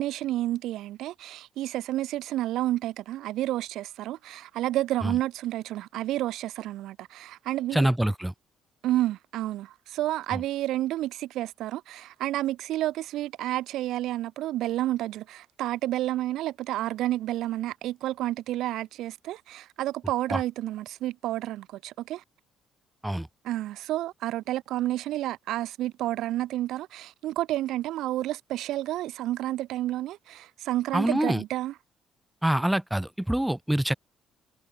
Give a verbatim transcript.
Combination ఏంటి అంటే, ఈ సెసమి సీడ్స్ నల్లగా ఉంటాయి కదా! అవి రోస్ట్ చేస్తారు. అలాగే అవును. గ్రౌండ్ నట్స్ ఉంటాయి చూడు, అవి రోస్ట్ చేస్తారనమాట. అండ్ వీ చెనా పలుకులు. హ్మ్. అవును. సో, అవును. అవి రెండు మిక్సీకి వేస్తారు. అండ్ ఆ మిక్సీలోకి స్వీట్ యాడ్ చేయాలి అన్నప్పుడు బెల్లం ఉంటది జూడు, తాటి బెల్లమైనా లేకపోతే ఆర్గానిక్ బెల్లమన్నా ఈక్వల్ క్వాంటిటీలో యాడ్ చేస్తే అదొక అబ్బా! పౌడర్ అయితుందనమాట. స్వీట్ పౌడర్ అనుకోవచ్చు. ఓకే. అవును. ఆ! సో, ఆ రొట్టెలకు కాంబినేషన్ ఇలా ఆ స్వీట్ పౌడర్ అన్నా తింటారు. ఇంకోటేంటంటే, మా ఊర్లో స్పెషల్‌గా ఈ సంక్రాంతి టైంలోనే సంక్రాంతి అవును. గడ్డ ఆ! అలా కాదు. ఇప్పుడు మీరు చె